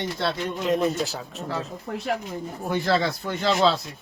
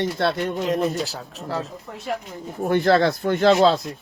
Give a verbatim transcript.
পয়সা গাছ পয়সা আছে